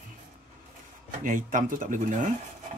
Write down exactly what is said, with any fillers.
Yang hitam tu tak boleh guna.